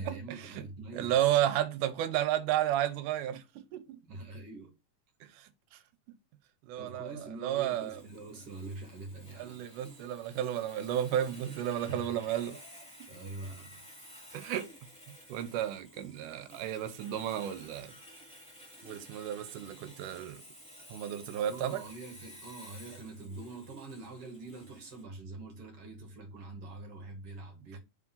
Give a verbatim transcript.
اللي هو حد طب خدني على قد عقلي عايز صغير. ايوه. اللي هو طب كويس لا- ان اللي هو بيعمل هو كده بس، ما قالكش حاجة تانية قال يعني. لي بس هنا بلا كلام ولا اللي هو فاهم، بس هنا بلا كلام ولا معلم. ايوه. وانت كان اي بس الضمنه وال والاسمه ده بس اللي كنت هما دول الهواية بتاعتك؟ اه هي كانت اه هي كانت الدومنة. طبعا العجل دي لا تحسب، عشان زي ما قلت لك اي طفل يكون عنده عجلة ويحب يلعب بيها.